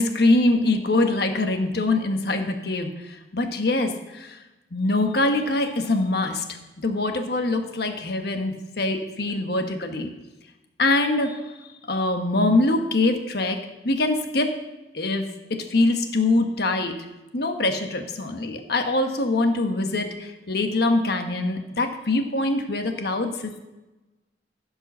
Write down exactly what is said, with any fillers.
scream echoed like a ringtone inside the cave. But yes, Nokalikai is a must. The waterfall looks like heaven, fe- feel vertically. And uh, Momlu cave trek, we can skip if it feels too tight. No pressure trips only. I also want to visit Late Canyon, that viewpoint where the clouds